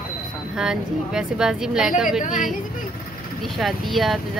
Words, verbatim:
हाँ जी, वैसे बस जी मलाइका बेटी दी शादी आ